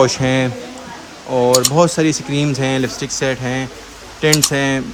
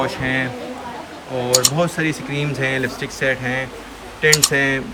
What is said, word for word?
wash हैं और बहुत सारी क्रीम्स हैं, लिपस्टिक सेट हैं, टेंट्स हैं,